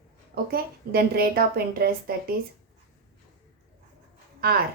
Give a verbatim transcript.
Okay, then rate of interest, that is R.